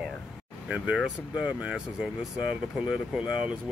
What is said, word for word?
And there are some dumbasses on this side of the political aisle as well.